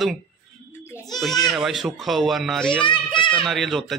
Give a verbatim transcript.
दूं। तो ये है भाई सूखा हुआ नारियल, कच्चा नारियल जो होता है